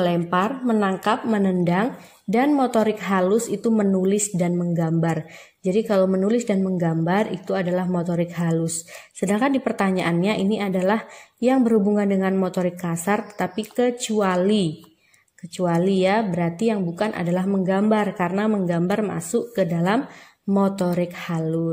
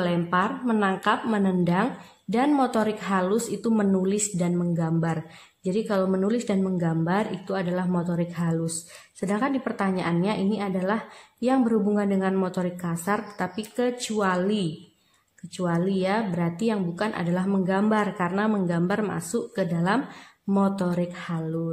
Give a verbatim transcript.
melempar, menangkap, menendang, dan motorik halus itu menulis dan menggambar. Jadi kalau menulis dan menggambar itu adalah motorik halus. Sedangkan di pertanyaannya ini adalah yang berhubungan dengan motorik kasar, tetapi kecuali kecuali ya, berarti yang bukan adalah menggambar karena menggambar masuk ke dalam motorik halus.